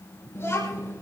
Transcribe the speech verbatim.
Yes.